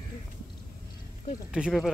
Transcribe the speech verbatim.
tissue paper